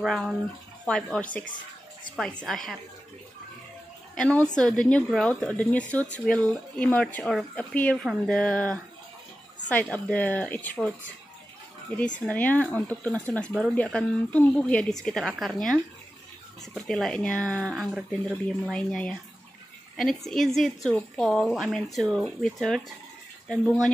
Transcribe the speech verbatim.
around five or six spikes I have. And also the new growth or the new shoots will emerge or appear from the side of the each root. Jadi sebenarnya untuk tunas-tunas baru dia akan tumbuh ya di sekitar akarnya, seperti layaknya anggrek dendrobium lainnya ya. And it's easy to pull, I mean to withered, dan bunganya